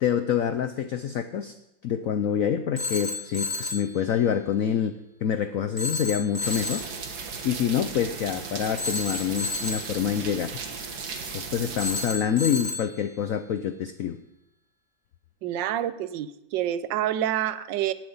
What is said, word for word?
te, te voy a dar las fechas exactas de cuándo voy a ir para que si, pues, si me puedes ayudar con el que me recojas eso sería mucho mejor. Y si no, pues ya para acomodarme en la forma en llegar. Entonces, pues estamos hablando y cualquier cosa, pues yo te escribo. Claro que sí. Si quieres, habla. Eh...